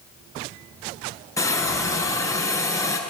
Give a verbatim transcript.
(no speech)